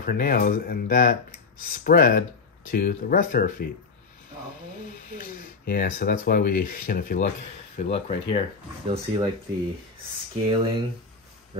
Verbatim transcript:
her nails, and that spread to the rest of her feet. Oh. Yeah, so that's why we, you know, if you look, if you look right here, you'll see like the scaling